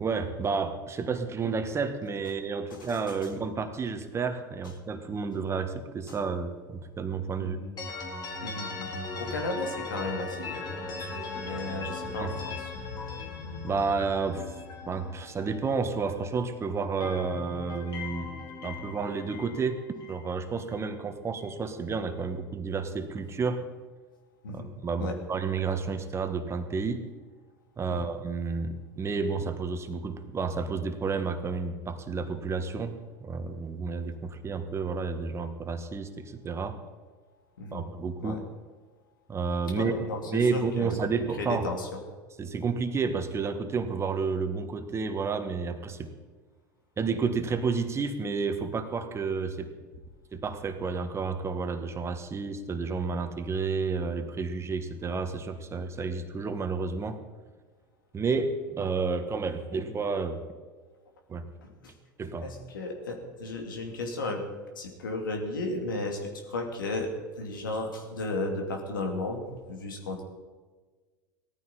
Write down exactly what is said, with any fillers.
Ouais, bah, je sais pas si tout le monde accepte, mais en tout cas, euh, une grande partie, j'espère. Et en tout cas, tout le monde devrait accepter ça, euh, en tout cas de mon point de vue. Au Canada, c'est quand même assez mais euh, je sais pas en France. Bah, euh, pff, ben, pff, ça dépend en soi. Franchement, tu peux voir, euh, un peu voir les deux côtés. Genre, euh, je pense quand même qu'en France, en soi, c'est bien. On a quand même beaucoup de diversité de culture. Euh, bah, bon, Ouais. par l'immigration, et cetera, de plein de pays. Euh, hum, mais bon, ça pose aussi beaucoup de, bah, ça pose des problèmes à quand même une partie de la population. Euh, donc, bon, il y a des conflits un peu, voilà, il y a des gens un peu racistes, et cetera. Enfin, un peu beaucoup. Ouais. Euh, mais, Ouais, non, c'est mais sûr bon, ça qu'il dépend. crée des Enfin, tensions. c'est c'est compliqué parce que d'un côté, on peut voir le, le bon côté, voilà, mais après, c'est, il y a des côtés très positifs, mais il faut pas croire que c'est c'est parfait, quoi. Il y a encore, encore, voilà, des gens racistes, des gens mal intégrés, euh, les préjugés, et cetera. C'est sûr que ça, ça existe toujours, malheureusement. Mais euh, quand même, des fois, euh, ouais, je sais pas. Est-ce que euh, j'ai j'ai une question un petit peu reliée, mais est-ce que tu crois que les gens de, de partout dans le monde, vu ce qu'on